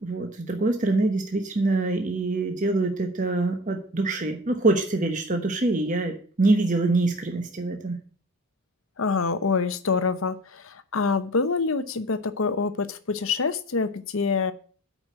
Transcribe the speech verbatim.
Вот. С другой стороны, действительно, и делают это от души. Ну, хочется верить, что от души, и я не видела неискренности в этом. А, ой, здорово. А было ли у тебя такой опыт в путешествиях, где